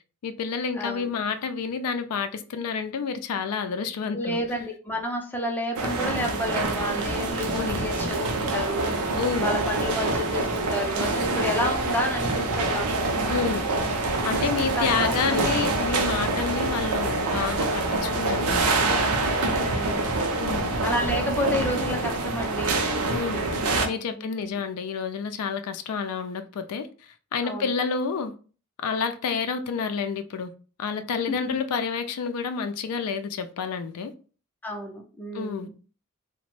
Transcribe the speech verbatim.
మీ పిల్లలు ఇంకా మీ అది. మాట విని దాన్ని పాటిస్తున్నారంటే మీరు చాలా అదృష్టవంతులు. లేదండి. మనం అస్సల లేపను గూడా లేపబడలేము. వాళ్ళే రిమోట్ ఇయ్యండి చెప్పుకుంటారు. హ్మ్. వాళ్ళ పనులు వాళ్ళు చేసేసుకుంటారు. అసలిప్పుడు ఎలా ఉందా అని అనిపిస్తది నాకు. హ్మ్. అంటే మీ కానీ త్యాగాన్ని, మీ మాటల్ని వాళ్ళు బాగా పట్టించుకున్నారు. హ్మ్. హ్మ్. అలా లేకపోతే ఈ రోజుల్లో కష్టమండి. హ్మ్. మీరు చెప్పింది నిజమండి. ఈ రోజుల్లో చాలా కష్టం అలా ఉండకపోతే. అయినా అవును. పిల్లలు అలా తయారవుతున్నారులెండి ఇప్పుడు. ఆళ్ళ తల్లిదండ్రుల పర్యవేక్షణ కూడా మంచిగా లేదు చెప్పాలంటే. అవును. హ్మ్. హ్మ్.